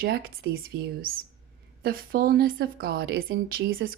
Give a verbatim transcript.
rejects these views. The fullness of God is in Jesus